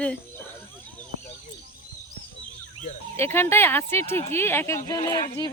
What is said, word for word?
এখানটায় আসে ঠিকই, এক একজনের জীবন